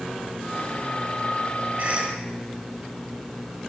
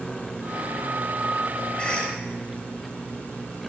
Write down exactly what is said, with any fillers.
(no speech)